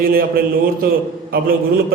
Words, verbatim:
ਨੇ ਆਪਣੇ ਨੂਰ ਤੋਂ ਆਪਣੇ ਗੁਰੂ ਨੂੰ